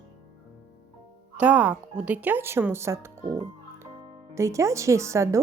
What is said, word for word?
Так, у дитячому садку. Дитячий садок